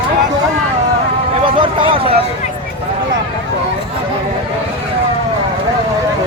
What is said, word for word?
এবছর